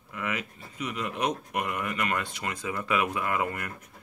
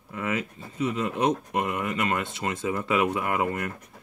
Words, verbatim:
Alright, do the, oh, alright, no, it's twenty-seven. I thought it was an auto win.